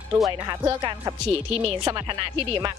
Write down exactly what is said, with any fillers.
ด้วยนะคะเพื่อการขับขี่ที่มีสมรรถนะที่ดีมาก